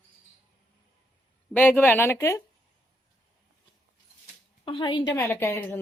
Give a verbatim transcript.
Bag വേണം എനിക്ക്. ആഹാ ഇതിൻ്റെ മേലെ കയറുന്നു.